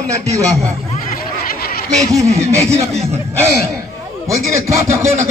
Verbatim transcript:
na diwa hapa. Meki hivi, meki na hivi. Eh. Wengine kata kona